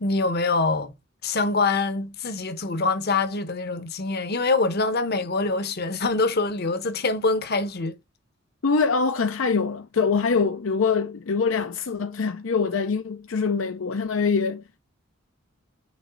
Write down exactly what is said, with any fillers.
你有没有相关自己组装家具的那种经验？因为我知道在美国留学，他们都说留子天崩开局。对哦，可太有了。对，我还有留过留过两次呢。对啊，因为我在英，就是美国，相当于也